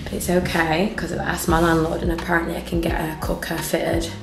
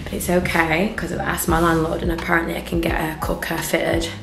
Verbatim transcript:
But it's okay, because I've asked my landlord and apparently I can get a cooker fitted